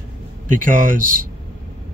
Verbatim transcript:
because